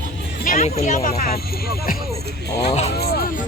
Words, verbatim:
อันนี้คุณแม่นะครับอ๋อ